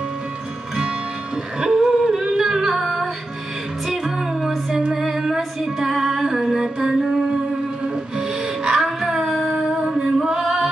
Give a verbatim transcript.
自分を責めましたあなたの